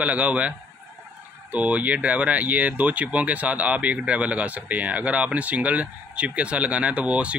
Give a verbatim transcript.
का लगा हुआ है। तो ये ड्राइवर है, ये दो चिपों के साथ आप एक ड्राइवर लगा सकते हैं। अगर आपने सिंगल चिप के साथ लगाना है तो वो